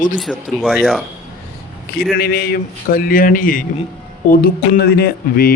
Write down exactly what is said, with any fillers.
പൊതുശത്രുവായ കിരണിനെയും കല്യാണിയെയും ഒതുക്കുന്നതിന് വേ